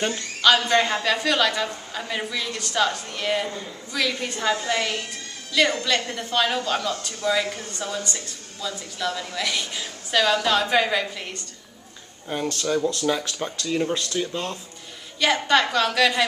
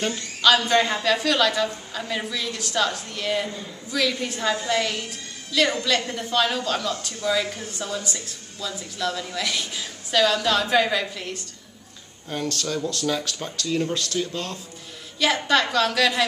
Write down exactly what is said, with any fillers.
I'm very happy. I feel like I've, I've made a really good start to the year. Really pleased how I played. Little blip in the final, but I'm not too worried because I won six one six love anyway. So um, no, I'm very very pleased. And so, what's next? Back to university at Bath? Yeah, back. Well, I'm going home.